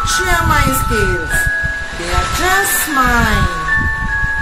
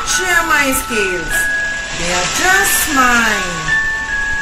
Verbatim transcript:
Share my skills. They are just mine.